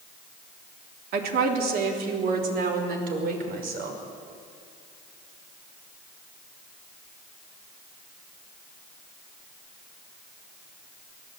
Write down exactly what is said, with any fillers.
I tried to say a few words now and then to wake myself.